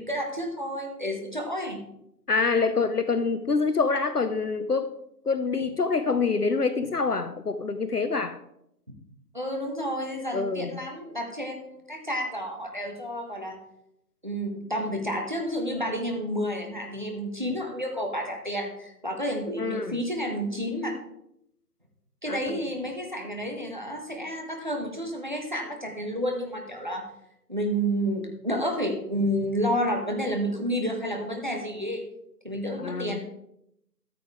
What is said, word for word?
Cứ đặt trước thôi để giữ chỗ ấy. À, lại còn lại còn cứ giữ chỗ đã, còn có có đi chốt hay không thì đến lúc đấy tính sau à? Cũng được như thế cả? Ừ, đúng rồi, bây giờ Ừ. tiện lắm, đặt trên các trang rồi họ đều cho, gọi là, ừm, tầm để trả trước. Ví dụ như bà đi ngày mùng mười chẳng hạn, thì ngày mùng chín họ yêu cầu bà trả tiền và có thể gửi miễn Ừm. phí trước ngày mùng chín mà. Cái À, đấy ừ. thì mấy khách sạn cái đấy thì nó sẽ đắt hơn một chút so với khách sạn bắt trả tiền luôn, nhưng mà, kiểu là, mình đỡ phải, ừm, lo là vấn đề là mình không đi được hay là có vấn đề gì ấy, thì mình đỡ mất À. tiền.